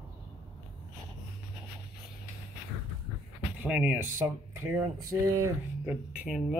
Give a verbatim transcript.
Plenty of sump clearance there, good ten mil.